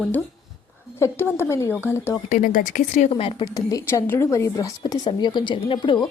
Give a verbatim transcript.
ముందు శక్తివంతమైన యోగాలతో ఒకటైన గజకేసరి యోగం ఏర్పడుతుంది. చంద్రుడు మరియు బృహస్పతి సంయోగం జరిగినప్పుడు